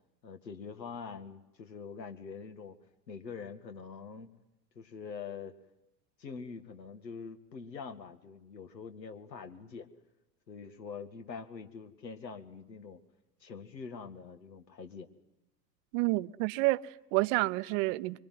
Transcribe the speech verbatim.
呃解决方案，就是我感觉那种每个人可能就是境遇可能就是不一样吧，就是有时候你也无法理解，所以说一般会就是偏向于那种情绪上的这种排解。嗯，可是我想的是，你